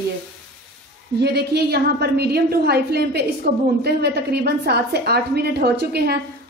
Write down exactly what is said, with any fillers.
ये देखिए यहाँ पर मीडियम टू हाई फ्लेम पे इसको भूनते हुए तकरीबन सात से आठ मिनट हो चुके हैं